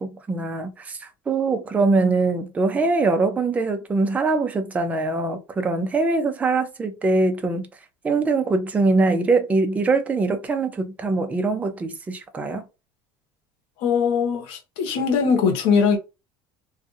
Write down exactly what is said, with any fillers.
그렇구나. 또 그러면은 또 해외 여러 군데서 좀 살아보셨잖아요. 그런 해외에서 살았을 때 좀 힘든 고충이나 이래, 이, 이럴 땐 이렇게 하면 좋다 뭐 이런 것도 있으실까요? 어, 힘든 고충이라